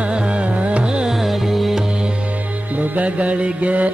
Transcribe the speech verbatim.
ಮೃಗಗಳಿಗೆ